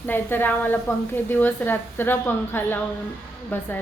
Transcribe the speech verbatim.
नाहीतर आम्हाला पंखे दिवस रात्र पंखा लावून बसायला